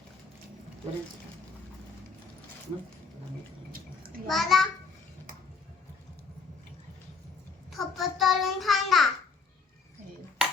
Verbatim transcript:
मला पप्पा तळून खांदा